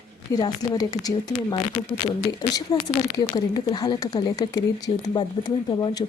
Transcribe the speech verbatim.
ఈ రాశుల వారి యొక్క జీవితమే మారిపోతుంది. వృషభ రాశి వారికి యొక్క రెండు గ్రహాల యొక్క కలయిక కెరీర్ జీవితంలో అద్భుతమైన ప్రభావం చూపుతుంది.